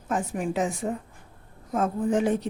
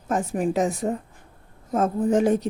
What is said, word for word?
पाच मिनटं असं वाफवून झालं की